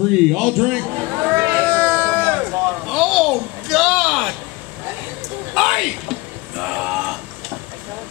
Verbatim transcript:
Three, I'll drink. Oh, God! Aye!